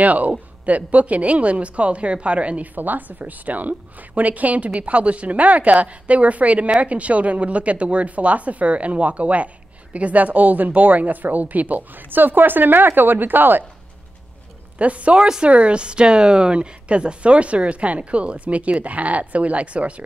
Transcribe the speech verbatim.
know the book in England was called Harry Potter and the Philosopher's Stone. When it came to be published in America, they were afraid American children would look at the word philosopher and walk away, because that's old and boring, that's for old people. So of course in America, what do we call it? The Sorcerer's Stone, because the sorcerer is kind of cool. It's Mickey with the hat, so we like sorcerers.